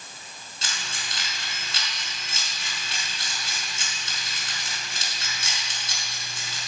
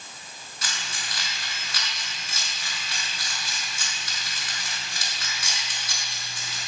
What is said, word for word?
(no speech)